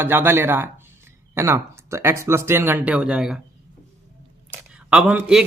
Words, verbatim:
ज़्यादा ले रहा है है ना, तो x प्लस टेन घंटे हो जाएगा। अब हम एक